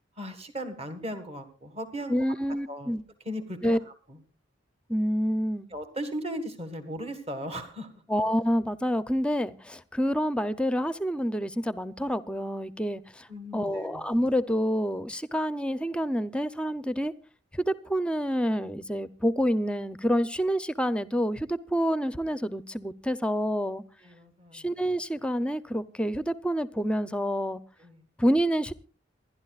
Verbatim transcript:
아 시간 낭비한 것 같고 허비한 것 같아서 음. 또 괜히 네. 불편하고. 음. 이게 어떤 심정인지 저 잘 모르겠어요. 아 맞아요. 근데 그런 말들을 하시는 분들이 진짜 많더라고요. 이게 음 어 네. 아무래도 시간이 생겼는데 사람들이 휴대폰을 이제 보고 있는 그런 쉬는 시간에도 휴대폰을 손에서 놓지 못해서 네 맞아요. 쉬는 시간에 그렇게 휴대폰을 보면서 네. 본인은 쉬